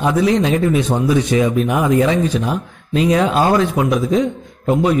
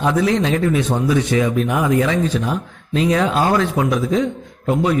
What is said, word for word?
அதுலேயே negative news வந்துருச்சு அப்படின்னா, அது இறங்கிச்சுன்னா நீங்கள் ஆவரேஜ் பண்ணுறதுக்கு ரொம்ப